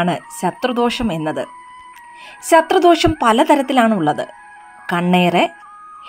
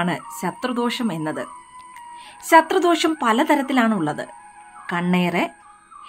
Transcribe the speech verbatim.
ആണ് ശത്രുദോഷം എന്നത്. ശത്രുദോഷം പലതരത്തിലാണുള്ളത്. കണ്ണേറ്,